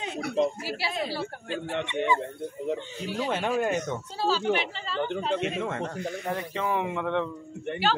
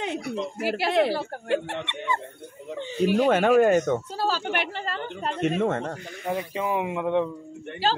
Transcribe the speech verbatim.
किन्नू है ना भैया, ये तो किन्नू है ना। अरे क्यों मतलब